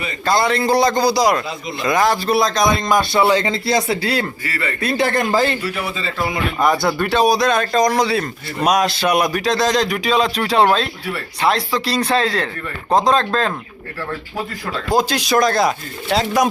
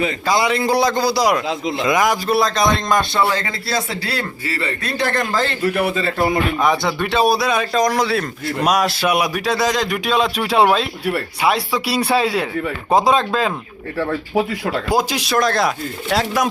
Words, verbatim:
Colouring গোল্লা কবুতর, রাজগোল্লা colouring, মাশাআল্লাহ। এখানে কি আছে? ডিম। জি ভাই। তিনটা কেন ভাই? দুইটা ওদের একটা অন্য ডিম। আচ্ছা, দুইটা ওদের আর একটা অন্য ডিম, মাশাআল্লাহ। দুইটা দেয়া যায়, দুটিওয়ালা চুইঠাল ভাই। জি ভাই। সাইজ তো কিং সাইজের। কত রাখবেন এটা ভাই? পঁচিশশো টাকা। পঁচিশশো টাকা একদম।